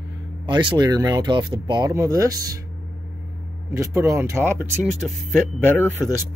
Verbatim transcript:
isolator mount off the bottom of this and just put it on top. It seems to fit better for this